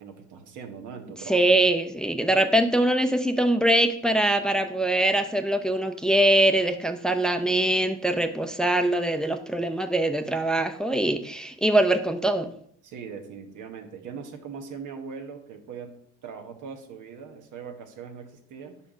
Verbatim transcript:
en lo que estás haciendo, ¿no? En tu trabajo. Sí, sí, de repente uno necesita un break para, para poder hacer lo que uno quiere, descansar la mente, reposarlo de, de los problemas de, de trabajo y, y volver con todo. Sí, definitivamente. Yo no sé cómo hacía mi abuelo, que él podía trabajar toda su vida, eso de vacaciones no existía,